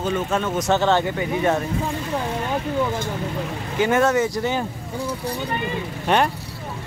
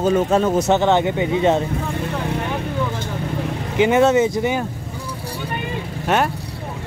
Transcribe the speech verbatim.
लोगों को गुस्सा करा के भेजी जा रहे हैं। किन्ने दा बेच रहे हैं हैं